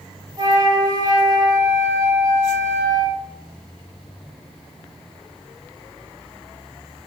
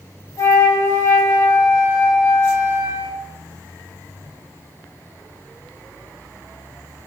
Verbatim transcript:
(no speech)